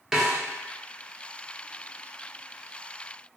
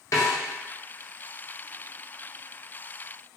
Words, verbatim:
(no speech)